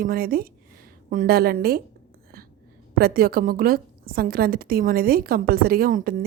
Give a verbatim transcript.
Theme అనేది ఉండాలండి. ప్రతి ఒక్క ముగ్గులో సంక్రాంతి థీమ్ అనేది కంపల్సరీగా ఉంటుంది.